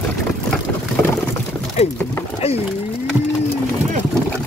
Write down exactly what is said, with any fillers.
เอ้ยเอ้ย